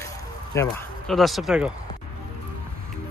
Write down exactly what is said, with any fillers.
Nie ma. Do następnego.